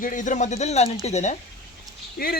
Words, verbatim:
ಇದರ ಮಧ್ಯದಲ್ಲಿ ನಾನು ಇಟ್ಟಿದ್ದೇನೆ. ಈ